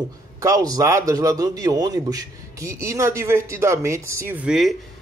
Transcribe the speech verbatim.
causadas ladrão de ônibus que inadvertidamente se vê